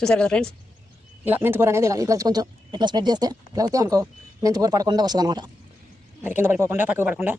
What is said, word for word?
చూసారు కదా ఫ్రెండ్స్, ఇలా మెంతికూర అనేది ఇలా ఇట్లా కొంచెం ఇట్లా స్ప్రెడ్ చేస్తే ఇలా వస్తే మనకు మెంతికూర పడకుండా వస్తుంది అనమాట. అది కింద పడిపోకుండా పక్కకు పడకుండా